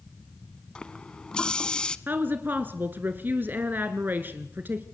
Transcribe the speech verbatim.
How is it possible to refuse Anne admiration, particularly